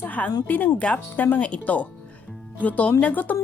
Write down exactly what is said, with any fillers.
tinanggap na mga ito. Gutom na gutom